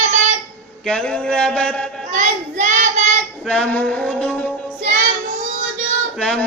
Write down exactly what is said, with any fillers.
كذبت كذبت ثمود ثمود